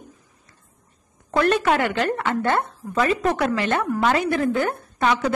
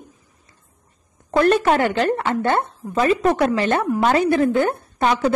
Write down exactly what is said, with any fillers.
கொள்ளைக்காரர்கள் அந்த வழிப்போக்கர் மேல மறைந்திருந்து தாக்குதல்